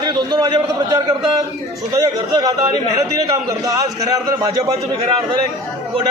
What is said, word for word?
दोन दोन वाजेपर्यंत प्रचार करतात, स्वतःच्या घरचं खाता आणि मेहनतीने काम करतात. आज खऱ्या अर्थाने भाजपाचं मी खऱ्या अर्थाने